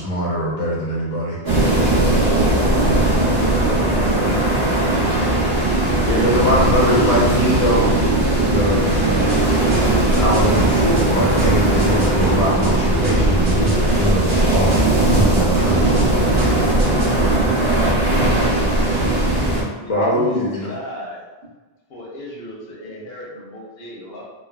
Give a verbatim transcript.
smarter or better than anybody. There's a lot of others like me, though. I was in school, I came to a lot more education. Hallelujah. For Israel to inherit the Mosaic law.